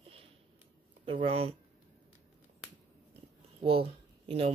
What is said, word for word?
around, well, you know,